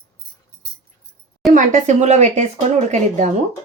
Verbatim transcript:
మంట సిమ్ములో పెట్టేసుకొని ఉడకనిద్దాము.